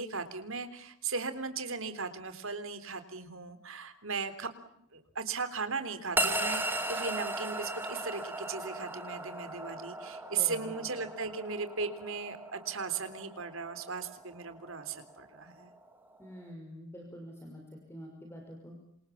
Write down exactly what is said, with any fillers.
नहीं खाती हूँ, मैं सेहतमंद चीज़ें नहीं खाती हूँ, मैं फल नहीं खाती हूँ, मैं ख अच्छा खाना नहीं खाती हूँ, मैं सिर्फ़ ये नमकीन बिस्कुट इस तरीके की चीज़ें खाती हूँ मैदे-मैदे वाली। इससे बहुत मुझे अच्छा। लगता है कि मेरे पेट में अच्छा असर नहीं पड़ रहा है और स्वास्थ्य पे मेरा बुरा असर पड़ रहा है। हुँ, बिल्कुल मैं समझ सकती हूँ आपकी बातों को।